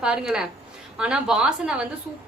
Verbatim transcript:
பாருங்களேன். ஆனா வாசனை வந்து சூப்பர்